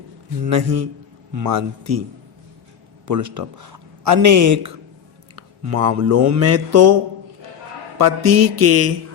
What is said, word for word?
नहीं मानती। Full stop. अनेक मामलों में तो पति के